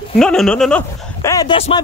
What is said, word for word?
No, no, no, no, no. Hey, that's my